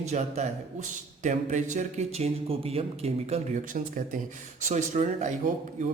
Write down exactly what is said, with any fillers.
जाता है उस टेम्परेचर के चेंज को भी हम केमिकल रिएक्शंस कहते हैं। So student, I hope you